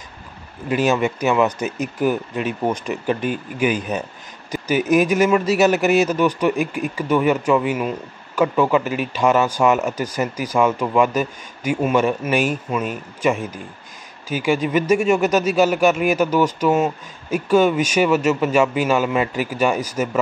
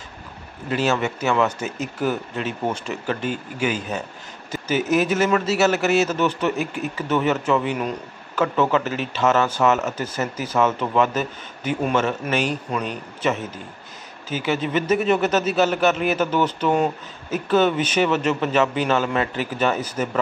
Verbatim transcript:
ਜਿਹੜੀਆਂ ਵਿਅਕਤੀਆਂ ਵਾਸਤੇ ਇੱਕ ਜਿਹੜੀ ਪੋਸਟ ਕੱਢੀ ਗਈ ਹੈ। ਅਤੇ ਏਜ ਲਿਮਿਟ ਦੀ ਗੱਲ ਕਰੀਏ ਤਾਂ ਦੋਸਤੋ ਇੱਕ ਇੱਕ ਦੋ ਹਜ਼ਾਰ ਚੌਵੀ ਨੂੰ ਘੱਟੋ ਘੱਟ ਜਿਹੜੀ ਅਠਾਰਾਂ ਸਾਲ ਅਤੇ ਸੈਂਤੀ ਸਾਲ ਤੋਂ ਵੱਧ ਦੀ ਉਮਰ ਨਹੀਂ ਹੋਣੀ ਚਾਹੀਦੀ। ਠੀਕ ਹੈ ਜੀ। ਵਿੱਦਿਅਕ ਯੋਗਤਾ ਦੀ ਗੱਲ ਕਰ ਲਈਏ ਤਾਂ ਦੋਸਤੋ ਇੱਕ ਵਿਸ਼ੇ ਵਜੋਂ ਪੰਜਾਬੀ ਨਾਲ ਮੈਟ੍ਰਿਕ ਜਾਂ ਇਸ ਦੇ